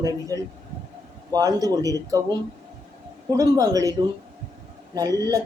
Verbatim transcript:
மனைவிகள் வாழ்ந்து கொண்டிருக்கவும் குடும்பங்களிலும் நல்ல